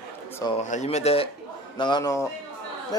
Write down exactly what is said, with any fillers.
そう初めて長野